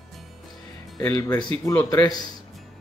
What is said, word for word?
El versículo tres